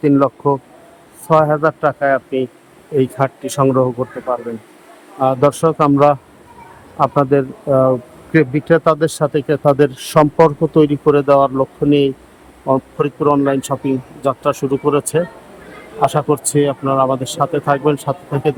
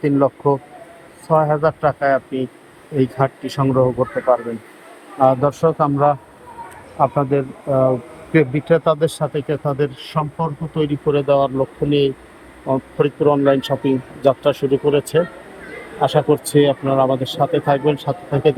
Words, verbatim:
তিন লক্ষ ছয় হাজার টাকায় আপনি এই খাটটি সংগ্রহ করতে পারবেন। দর্শক, আমরা আপনাদের বিক্রেতাদের সাথে ক্রেতাদের সম্পর্ক তৈরি করে দেওয়ার লক্ষ্য নিয়ে ফরিদপুর অনলাইন শপিং যাত্রা শুরু করেছে। আশা করছি আপনারা আমাদের সাথে থাকবেন, সাথে থেকে